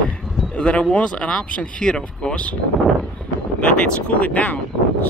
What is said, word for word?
There was an option here, of course, but it's cooled down,